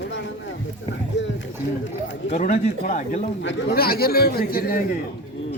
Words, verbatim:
करुणा जी थोड़ा आगे लो, थोड़ा आगे ले बच्चे जाएंगे।